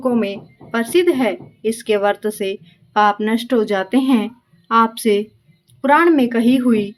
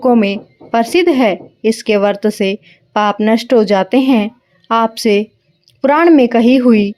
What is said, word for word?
में प्रसिद्ध है। इसके व्रत से पाप नष्ट हो जाते हैं। आपसे पुराण में कही हुई